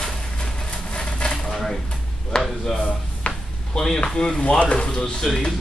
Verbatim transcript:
All right. Well, that is uh, plenty of food and water for those cities.